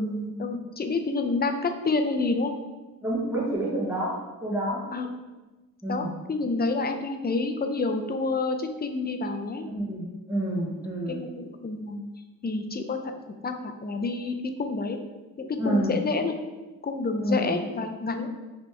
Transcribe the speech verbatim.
Đúng, chị biết cái rừng Nam Cát Tiên hay gì đúng không? đúng, đúng, chị biết vùng đó, khu đó. À, đó, Ừm, cái rừng đấy là em hay thấy có nhiều tour trekking đi vào ấy, ừm, ừm, ừm, kinh khủng khủng hoảng. Thì chị có thể thử tham khảo là đi cái cung đấy, những cái cung dễ ừm, dễ thôi, cung đường dễ ừm. và ngắn.